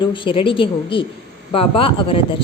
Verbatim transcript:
ಶಿರಡಿಗೆ ಹೋಗಿ ಬಾಬಾ ಅವರ ದರ್ಶನ